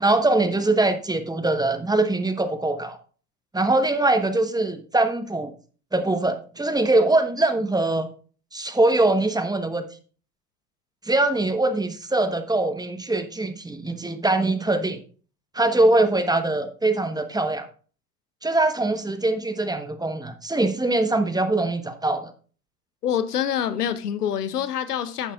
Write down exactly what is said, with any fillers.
然后重点就是在解读的人他的频率够不够高。然后另外一个就是占卜的部分，就是你可以问任何所有你想问的问题，只要你问题设得够明确具体以及单一特定，他就会回答的非常的漂亮。就是它同时兼具这两个功能，是你市面上比较不容易找到的。我真的没有听过，你说它叫象